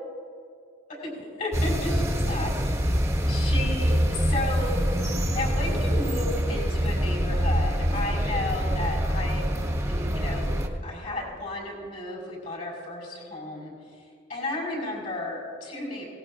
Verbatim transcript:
she, so, now when you move into a neighborhood, I know that I, you know, I had one move, we bought our first home, and I remember two neighbors.